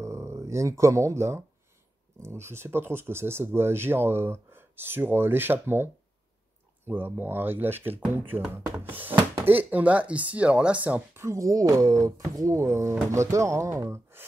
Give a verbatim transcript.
euh, y a une commande là. Je sais pas trop ce que c'est. Ça doit agir euh, sur euh, l'échappement. Voilà, bon, un réglage quelconque. Euh. Et on a ici, alors là, c'est un plus gros, euh, plus gros euh, moteur. Hein.